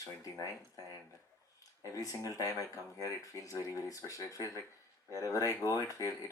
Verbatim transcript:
twenty-ninth, and every single time I come here it feels very very special. It feels like wherever I go it feels it